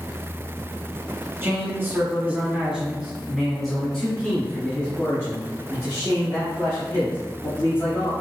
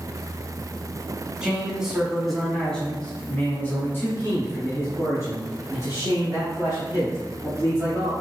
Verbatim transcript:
Chained in the circle of his unimaginings, man has only two keen to forget his origin, and to shame that flesh of his that bleeds like ours.